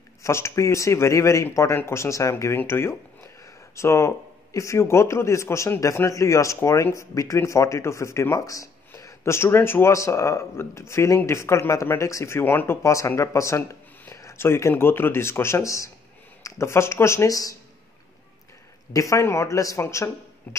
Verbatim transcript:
First P U C, very very important questions I am giving to you. So if you go through these questions, definitely you are scoring between forty to fifty marks. The students who are uh, feeling difficult mathematics, if you want to pass one hundred percent, so you can go through these questions. The first question is, define modulus function